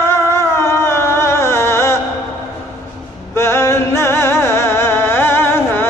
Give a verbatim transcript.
بناها